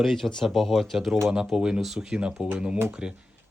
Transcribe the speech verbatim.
Горить оце багаття, дрова наполовину сухі, наполовину мокрі.